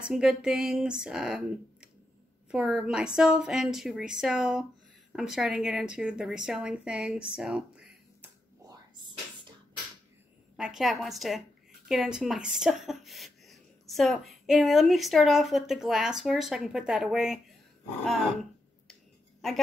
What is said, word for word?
some good things um, for myself and to resell. I'm starting to get into the reselling thing, so my cat wants to get into my stuff. So anyway, let me start off with the glassware so I can put that away. Um,